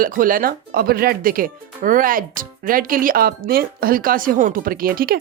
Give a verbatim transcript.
खोला है ना, अब रेड देखें, रेड रेड के लिए आपने हल्का से होंठ ऊपर किए, ठीक है।